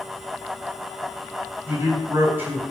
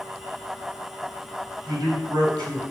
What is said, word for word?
The new correction